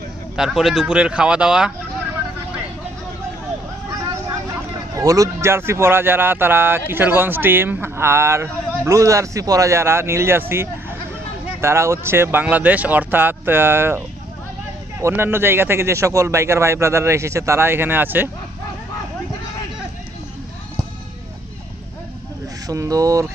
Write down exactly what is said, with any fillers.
তারপরে দুপুরের খাওয়া দাওয়া। হলুদ জার্সি পরা যারা তারা কিশোরগঞ্জ টিম, আর ব্লু জার্সি পরা যারা নীল জার্সি তারা হচ্ছে বাংলাদেশ, অর্থাৎ অন্যান্য জায়গা থেকে যে সকল বাইকার ভাই ব্রাদাররা এসেছে তারা এখানে আছে। সুন্দর